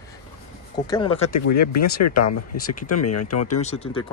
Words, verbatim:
Qualquer uma da categoria é bem acertado. Esse aqui também, ó. Então eu tenho setenta e quatro.